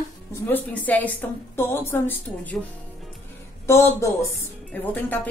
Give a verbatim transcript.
Os meus pincéis estão todos lá no estúdio. Todos. Eu vou tentar